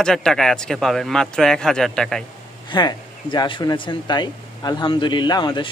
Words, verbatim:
হাজার টাকায় আজকে পাবেন, মাত্র এক হাজার টাকায়। হ্যাঁ, যা শুনেছেন তাই, আলহামদুলিল্লাহ। আমাদের